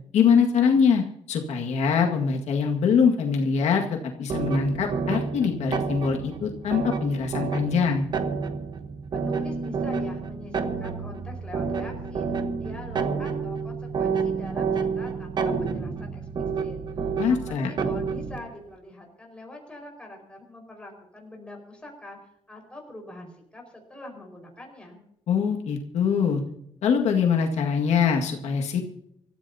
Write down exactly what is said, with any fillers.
Gimana caranya? Supaya pembaca yang belum familiar tetap bisa menangkap arti di balik simbol itu tanpa penjelasan panjang. Penulis bisa ya menyisipkan konteks lewat reaksi, dialog, atau konsekuensi dalam cerita tanpa penjelasan eksplisit. Makna Masa? simbol bisa diperlihatkan lewat cara karakter memperlakukan benda pusaka atau perubahan sikap setelah menggunakannya. Oh gitu. Lalu bagaimana caranya supaya